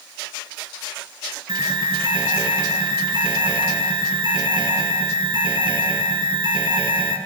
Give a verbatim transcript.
(no speech)